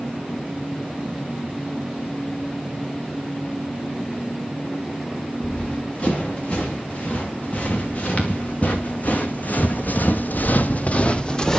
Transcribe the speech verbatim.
(no speech)